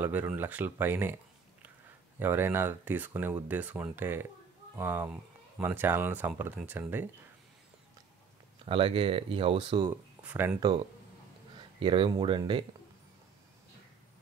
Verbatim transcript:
నలభై రెండు లక్షల పైనే ఎవరైనా తీసుకునే ఉద్దేశం ఉంటే మన ఛానల్ని సంప్రదించండి. అలాగే ఈ హౌస్ ఫ్రంట్ ఇరవై మూడు అండి,